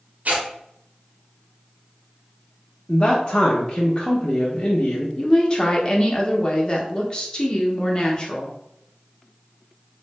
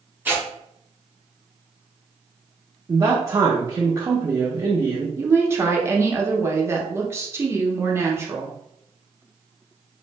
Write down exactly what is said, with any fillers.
That time came company of Indians. You may try any other way that looks to you more natural.